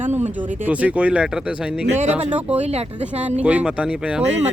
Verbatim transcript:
ਨੂੰ ਮਨਜ਼ੂਰੀ ਦੇ ਦਿੱਤੀ। ਤੁਸੀਂ ਕੋਈ ਲੈਟਰ ਤੇ ਸਾਈਨ ਨਹੀਂ ਕੀਤਾ? ਮੇਰੇ ਵੱਲੋਂ ਕੋਈ ਲੈਟਰ ਤੇ ਸਾਈਨ ਨਹੀਂ, ਕੋਈ ਮਤਾ ਨਹੀਂ ਪਿਆ।